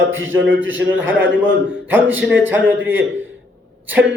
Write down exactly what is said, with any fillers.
비전을 주시는 하나님은 당신의 자녀들이 찰